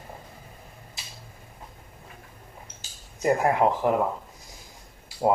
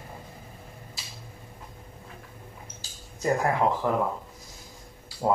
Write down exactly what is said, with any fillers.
这也太好喝了吧！